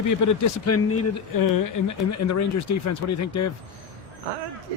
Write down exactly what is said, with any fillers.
Maybe a bit of discipline needed uh, in, in in the Rangers defence. What do you think, Dave? Uh,